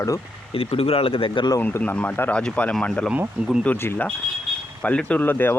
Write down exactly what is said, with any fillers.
ఇది పిడుగురాళ్ళకి దగ్గరలో ఉంటుందన్నమాట. రాజుపాలెం మండలము, గుంటూరు జిల్లా. పల్లెటూరులో దేవ